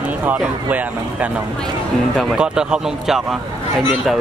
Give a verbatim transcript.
thọ nông về nông cả nông có từ hộp nông chọc à hay miền tây